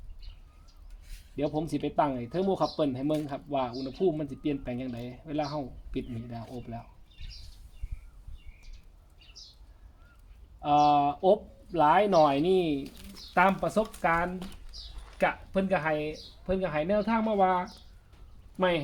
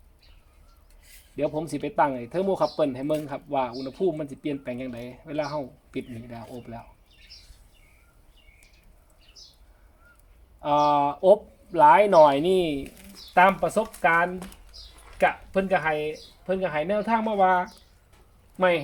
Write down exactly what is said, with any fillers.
เดี๋ยวผมสิไปตั้งไอ้เทอร์โมคัพเปิลให้เบิ่งครับว่าอุณหภูมิมันสิเปลี่ยนแปลงจังไดเวลาเฮาปิดนี่แล้วอบแล้วเอ่ออบหลายหน่อยนี่ตามประสบการณ์กะเพิ่นก็ให้เพิ่นก็ให้แนวทางมาว่าไม่